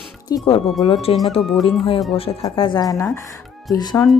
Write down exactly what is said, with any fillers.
কি করব বলো, ট্রেনে তো বোরিং হয়ে বসে থাকা যায় না। ভীষণ